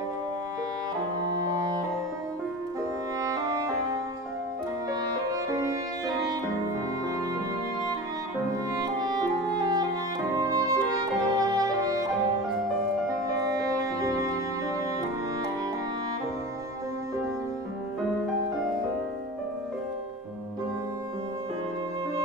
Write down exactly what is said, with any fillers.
(no speech)